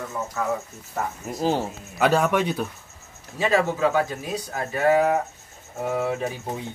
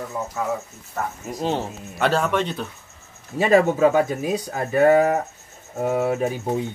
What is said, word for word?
lokal kita. Mm-hmm. Ada apa aja tuh? Ini ada beberapa jenis, ada uh, dari Bowie